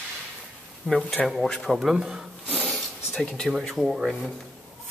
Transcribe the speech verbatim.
Milk tank wash problem. It's taking too much water in them.